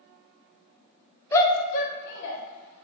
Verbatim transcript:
Mister Penis!